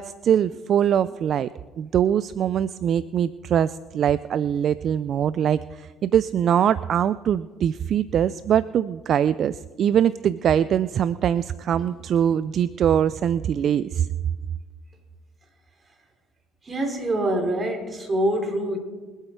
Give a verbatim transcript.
still full of light. Those moments make me trust life a little more. Like it is not out to defeat us, but to guide us, even if the guidance sometimes come through detours and delays. Yes, you are right. So true.